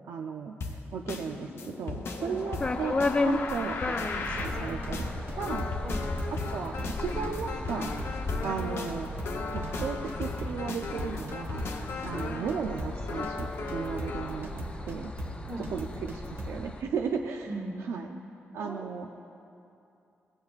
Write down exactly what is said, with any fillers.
あの分けるんですけど、それによってeleven flavorsされてるとか、あとは一番なんかあの特徴的って言われてるのはあのモロの脱水症って言われるものがあって、ちょっとびっくりしましたよね。はい、あの